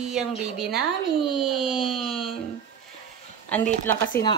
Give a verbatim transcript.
Ang baby namin. Andit lang kasi ng